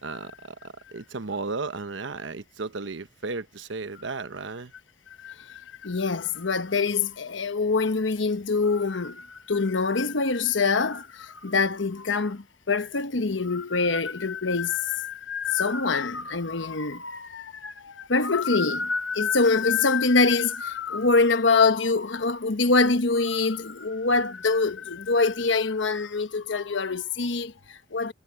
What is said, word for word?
uh, it's a model, and yeah, it's totally fair to say that, right? Yes, but there is uh, when you begin to to notice by yourself that it can perfectly repair replace someone. I mean, perfectly. It's so it's something that is worrying about you. how- What did you eat? What do, do idea you want me to tell you I received? What